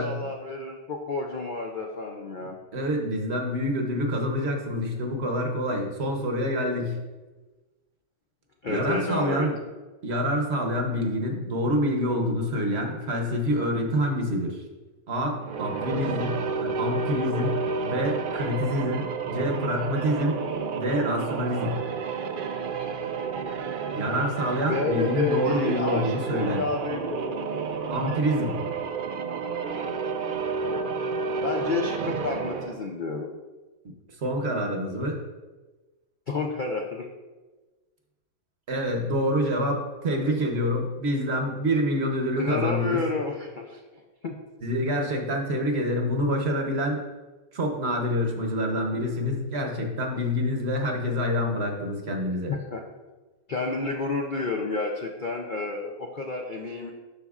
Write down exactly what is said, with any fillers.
Allah verir. Çok borcum vardı efendim ya. Evet, bizden büyük ödülü kazanacaksınız. İşte bu kadar kolay. Son soruya geldik. Evet Yarar heyecan var. sağlayan, yarar sağlayan bilginin doğru bilgi olduğunu söyleyen felsefi öğreti hangisidir? A. Empirizm, ampirizm, B. Kritisizm, C. Pragmatizm, D. Rasyonalizm. Yarar sağlayan bilginin doğru Eee bilgi A olduğunu şıkkı bir söyleyen. daha bir. Ampirizm. Ben C şıkkı pragmatizm diyorum. Son kararınız mı? Son kararım. Evet, doğru cevap. Tebrik ediyorum. Bizden bir milyon ödülü kazandınız. İnanamıyorum. Sizi gerçekten tebrik ederim. Bunu başarabilen çok nadir yarışmacılardan birisiniz. Gerçekten bilginizle herkese hayran bıraktınız kendinize. Kendimle gurur duyuyorum gerçekten. Ee, o kadar emeğim